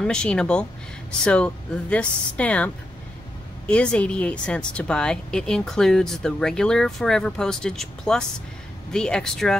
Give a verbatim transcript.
machinable. So this stamp is eighty-eight cents to buy. It includes the regular forever postage plus the extra